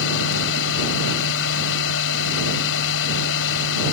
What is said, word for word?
(no speech)